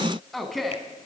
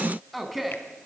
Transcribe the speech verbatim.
Okay